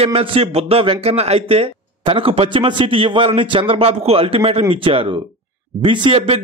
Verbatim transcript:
MLC Buddha Venkanna అయితే తనకు పశ్చిమ సీటు ఇవ్వాలని చంద్రబాబుకు అల్టిమేటం ఇచ్చారు. బీసీ అభ్యర్థి